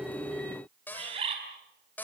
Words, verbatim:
(no speech)